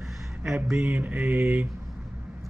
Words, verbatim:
at being a